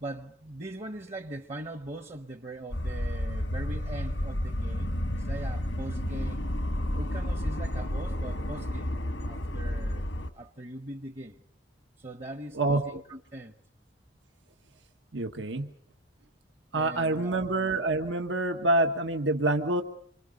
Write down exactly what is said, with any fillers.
But this one is like the final boss of the very of the very end of the game. It's like a boss game. Urkanos is like a boss, but boss game after after you beat the game. So that is the same Oh, content. yeah, okay. Uh, I And uh, remember, I remember, but I mean, the Blanco.